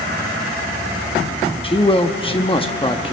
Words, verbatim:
She will. She must, cried Ken.